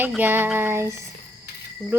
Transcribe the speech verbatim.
Hi guys.